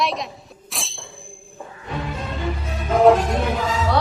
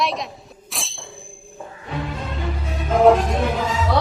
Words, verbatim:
Bye guys.